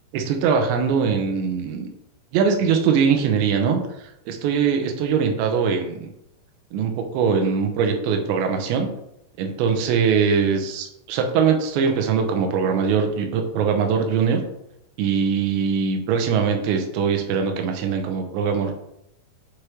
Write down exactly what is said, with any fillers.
Estoy trabajando en ya ves que yo estudié ingeniería, ¿no? Estoy estoy orientado en en un poco en un proyecto de programación. Entonces, pues, actualmente estoy empezando como programador programador junior y próximamente estoy esperando que me asciendan como programador.